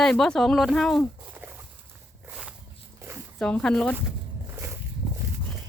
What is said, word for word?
ได้บ่สองรถเฮาสองคันรถ